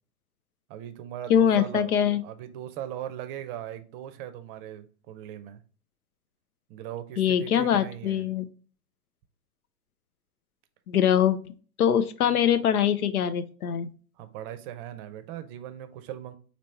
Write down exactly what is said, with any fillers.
अभी तुम्हारा दो क्यों, साल ऐसा क्या है? अभी दो साल और लगेगा। एक दोष है तुम्हारे कुंडली में। ग्रहों की ये स्थिति क्या ठीक बात नहीं है। हुई? ग्रह, तो उसका मेरे पढ़ाई से क्या रिश्ता है? हाँ, पढ़ाई से है ना बेटा, जीवन में कुशल